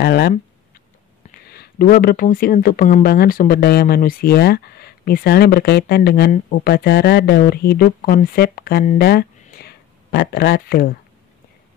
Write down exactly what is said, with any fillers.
alam. Dua, berfungsi untuk pengembangan sumber daya manusia, misalnya berkaitan dengan upacara, daur hidup, konsep, kanda, patrate.